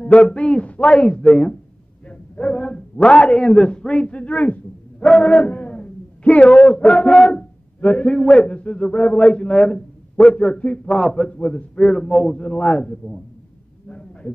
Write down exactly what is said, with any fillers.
The beast slays them right in the streets of Jerusalem. Kills the two, the two witnesses of Revelation eleven, which are two prophets with the spirit of Moses and Elijah upon them.